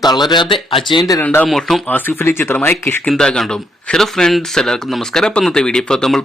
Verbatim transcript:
തളരാതെ അജയന്റെ രണ്ടാം മോഷണം ആസിഫ് അലി ചിത്രമായ കിഷ്കിന്ത കണ്ടു. ഹലോ ഫ്രണ്ട്സ്, എല്ലാവർക്കും നമസ്കാരം. അപ്പം ഇന്നത്തെ വീഡിയോ ഇപ്പോൾ നമ്മൾ